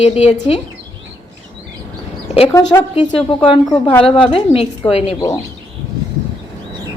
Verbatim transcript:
দিয়ে দিয়েছি। এখন সব কিছু উপকরণ খুব ভালোভাবে মিক্স করে নিব।